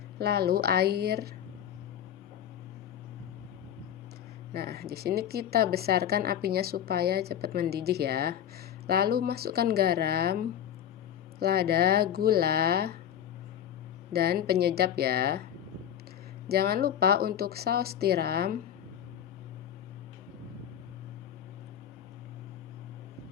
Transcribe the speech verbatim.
lalu air. Nah, di sini kita besarkan apinya supaya cepat mendidih ya. Lalu masukkan garam, lada, gula, dan penyedap ya. Jangan lupa untuk saus tiram.